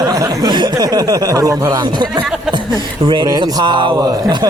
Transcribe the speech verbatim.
รวมพลัง Red is power